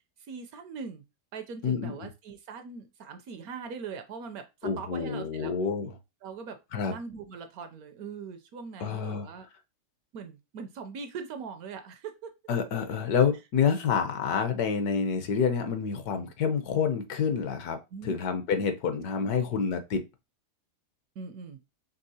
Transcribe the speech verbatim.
ซีซัน หนึ่ง ไปจนอถึงแบบว่า ือ ๆ ๆ ซีซัน สาม สี่ ห้า ได้เลยอะ เพราะมันแบบสต๊อกโอ้โฮ ไว้ให้เราเสร็จแล้ว เราก็แบบครนัั่งบ ดูมาราธอนเลย เออ ช่วงนั้เนคือแบบว่า ออ เหมือน เหมือนซอมบี้ขึ้นสมองเลยอะ เออ ๆ ๆ แล้วเนื้อหาใน ใน ในซีรีส์เรื่องเนี้ย มันมีความเข้มข้นขึ้นเหรอครับ? อืถึงทำ เป็นเหตุผลม ทำให้คุณน่ะติด อืม ๆ